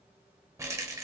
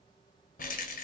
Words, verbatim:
(no speech)